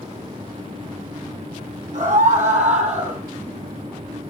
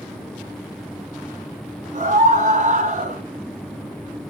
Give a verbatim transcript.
(no speech)